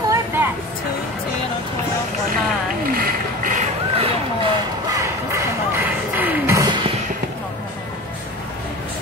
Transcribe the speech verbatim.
four best. Two, ten, or twelve, or nine. Three or four. Just come on.